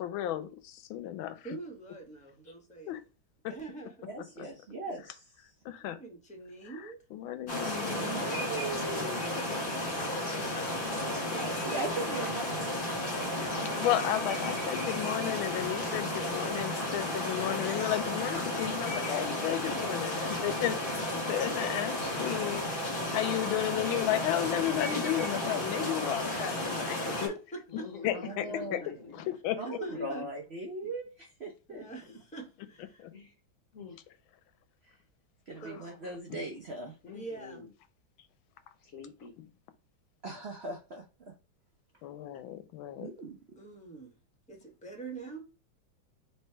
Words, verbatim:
for real soon enough. Ooh, Lord, no, don't say it. Yes, yes, yes. Janine. Good morning. Well, I like I said good morning, and then you said good morning, Spencer, good morning, and you were like good morning, Steve. I was like, yeah, you said good morning. And then I asked you how you were doing, and then you were like, how's everybody doing? I thought maybe we're all kind of like. All right. It's gonna be one of those days, huh? Yeah. Sleepy. Right, right. Mm. Is it better now?